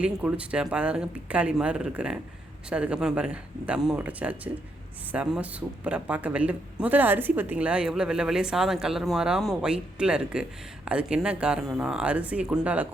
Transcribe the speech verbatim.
டெய்லியும் குளிச்சுட்டேன், பாருங்க பிக்காளி மாதிரி இருக்கிறேன். ஸோ அதுக்கப்புறம் பாருங்கள் தம்மை உடைச்சாச்சு, செம்ம சூப்பராக பார்க்க. வெள்ளை முதல்ல அரிசி பார்த்திங்களா எவ்வளோ வெள்ளை வெள்ளையே, சாதம் கலர் மாறாமல் ஒயிட்டில் இருக்குது. அதுக்கு என்ன காரணம்னா அரிசியை குண்டால